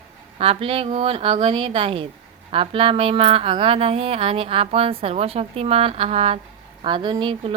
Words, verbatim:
आपले गुण अगणित आहेत. आपला महिमा अगाध आहे आणि आपण सर्वशक्तिमान आहात. आधुनिक